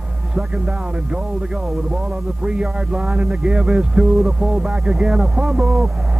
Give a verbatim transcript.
Second down and goal to go with the ball on the three-yard line, and the give is to the fullback again. A fumble,